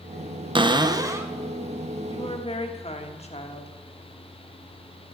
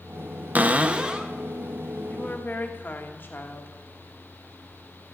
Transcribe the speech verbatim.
You are very kind, child.